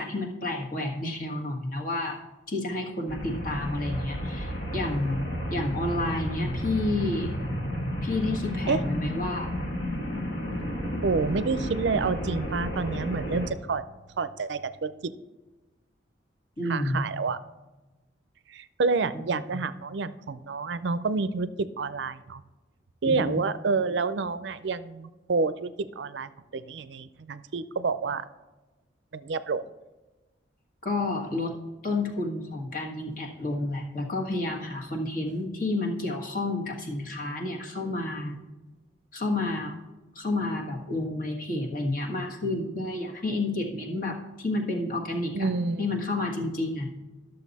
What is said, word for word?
ที่มันแปลกแหวกแนวหน่อยนะว่าที่จะให้คนมาติดตามอะไรเงี้ยอย่างอย่างออนไลน์เนี้ยพี่พี่ได้คิดแผน เอ๊ะ ไว้ไหมว่าโอ้ไม่ได้คิดเลยเอาจริงป้าตอนเนี้ยเหมือนเริ่มจะถอดถอดใจกับธุรกิจอืค้ามขายแล้วอะก็เลยอยากอยากจะถามน้องอย่างของน้องอะน้องก็มีธุรกิจออนไลน์เนาะพี่อือยากรู้ว่ามเออแล้วน้องอะยังโฮธุรกิจออนไลน์ของตัวเองได้ไงในทั้งทั้งที่ก็บอกว่ามันเงียบลงก็ลดต้นทุนของการยิงแอดลงแหละแล้วก็พยายามหาคอนเทนต์ที่มันเกี่ยวข้องกับสินค้าเนี่ยเข้ามาเข้ามาเข้ามาแบบลงในเพจอะไรเงี้ยมากขึ้นเพื่ออยากให้ engagement แบบที่มันเป็นออร์แกนิกอือ่ะให้มันมเข้ามาจริงๆอ่ะ